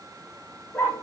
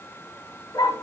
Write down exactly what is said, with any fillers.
(no speech)